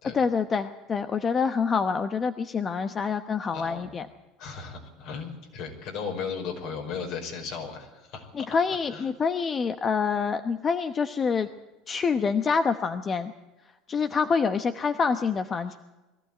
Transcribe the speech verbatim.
对。对对对对，我觉得很好玩，我觉得比起狼人杀要更好玩一哦，点。对，可能我没有那么多朋友，没有在线上玩。你可以，你可以，呃，你可以就是去人家的房间，就是它会有一些开放性的房间。